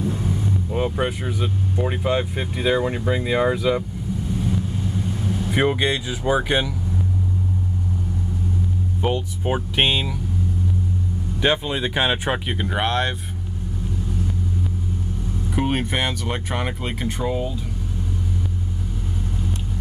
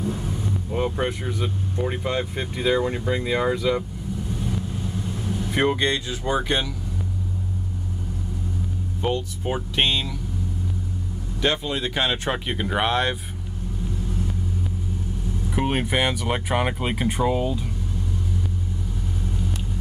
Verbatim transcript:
Oil pressure's at forty-five fifty there when you bring the R's up. Fuel gauge is working. Volts fourteen. Definitely the kind of truck you can drive. Cooling fans electronically controlled.